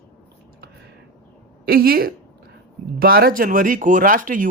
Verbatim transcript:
ये बारह जनवरी को राष्ट्रीय